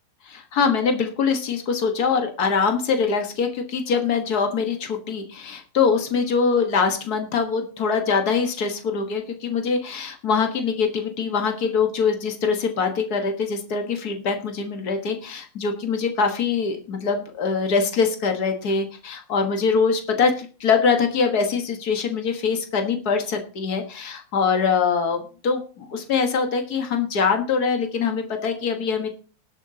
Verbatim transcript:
हाँ, मैंने बिल्कुल इस चीज़ को सोचा और आराम से रिलैक्स किया, क्योंकि जब मैं जॉब मेरी छूटी, तो उसमें जो लास्ट मंथ था वो थोड़ा ज़्यादा ही स्ट्रेसफुल हो गया, क्योंकि मुझे वहाँ की नेगेटिविटी, वहाँ के लोग जो जिस तरह से बातें कर रहे थे, जिस तरह के फीडबैक मुझे मिल रहे थे, जो कि मुझे काफ़ी मतलब अ, रेस्टलेस कर रहे थे, और मुझे रोज़ पता लग रहा था कि अब ऐसी सिचुएशन मुझे फेस करनी पड़ सकती है। और अ, तो उसमें ऐसा होता है कि हम जान तो रहे हैं, लेकिन हमें पता है कि अभी हमें